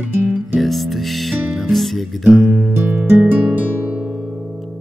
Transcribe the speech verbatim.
Jesteś навсегда.